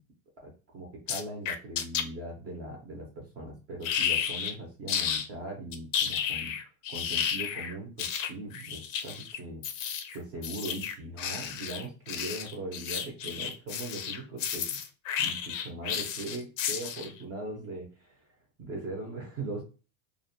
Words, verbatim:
ah, como que cala en la credibilidad de la, de las personas, pero si lo pones así a analizar y como con, con sentido común, pues sí, es casi que, que seguro, y si no, digamos que hubiera la probabilidad de que no somos los únicos, pues, y que madre, qué, qué afortunados de, de ser los